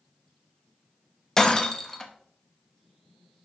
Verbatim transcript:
(no speech)